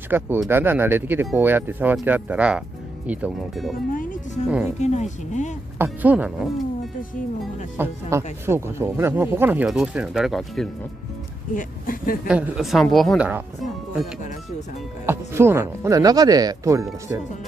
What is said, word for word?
近くだんだん慣れてきてこうやって触ってやったらいいと思うけど。毎日散歩行けないしね。うん、あ、そうなの？うん、私今ほら週さんかい。あ、そうかそう。ほな他の日はどうしてんの？誰かが来てるの？いえ。散歩はほんだら？散歩だから週さんかい。あ、そうなの？ほんなら中でトイレとかしてるの？